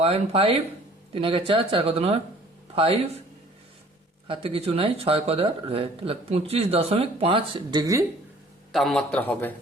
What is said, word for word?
Point five, তিন আগে চার, চার কত নয় ফাইভ, হাতে কিছু নাই, ছয় কদার রয়ে, তাহলে পঁচিশ দশমিক পাঁচ ডিগ্রি তাপমাত্রা হবে।